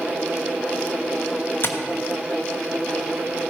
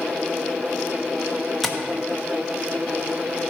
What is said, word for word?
(no speech)